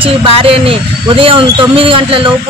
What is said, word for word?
భార్యని ఉదయం తొమ్మిది గంటల లోపు